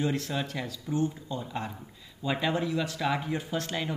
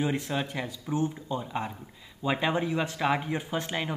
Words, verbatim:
your research has proved or argued. Whatever you have started, your first line of